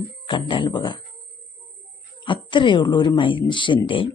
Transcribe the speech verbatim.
കണ്ടാൽ ബघा അത്രയേ ഉള്ളൂ ഒരു മനുഷ്യൻ്റെ